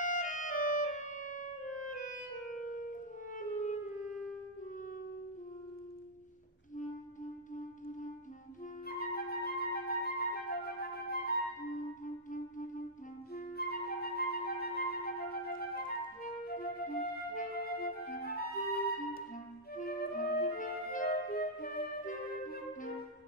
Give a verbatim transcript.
(no speech)